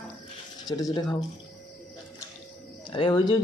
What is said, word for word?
চেটে চেটে খাও। আরে ওই যে